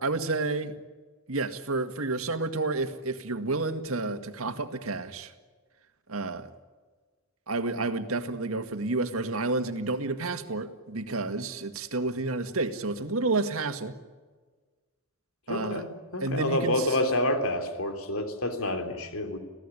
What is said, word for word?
I would say yes for for your summer tour. If if you're willing to to cough up the cash, uh, I would I would definitely go for the U S Virgin Islands, and you don't need a passport because it's still within the United States, so it's a little less hassle. Uh, Okay. and Okay. then you Although can both of us have our passports, so that's that's not an issue.